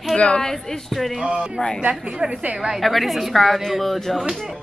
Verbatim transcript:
Hey Go. guys, it's Jordan. Uh, right. Exactly. You better say it right. Everybody subscribe to Lil Joe.